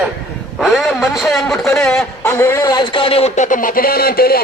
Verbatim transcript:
ಒಳ್ಳೆ ಮನುಷ್ಯ ಅಂದ್ಬಿಟ್ಟು ಕಡೆ ಆ ಒಳ್ಳೆ ರಾಜಕಾರಣಿ ಹುಟ್ಟಕ ಮತದಾನ ಅಂತೇಳಿ